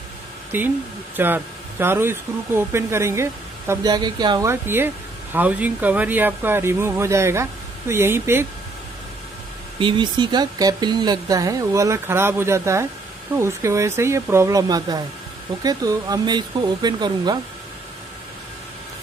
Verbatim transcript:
तीन चार चारों स्क्रू को ओपन करेंगे तब जाके क्या होगा कि ये हाउसिंग कवर ही आपका रिमूव हो जाएगा। तो यहीं पे एक पीवीसी का कैपलिंग लगता है, वो वाला खराब हो जाता है, तो उसके वजह से ये प्रॉब्लम आता है। ओके, तो अब मैं इसको ओपन करूंगा।